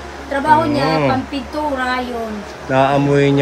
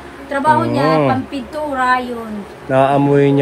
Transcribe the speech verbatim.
Trabaho niya, pampintura yun. Naamoy niya.